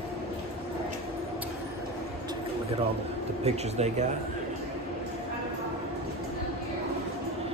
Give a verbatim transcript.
Take a look at all the pictures they got.